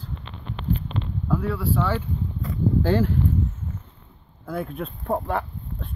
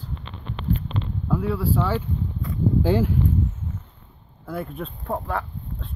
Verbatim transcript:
on the other side in, and they could just pop that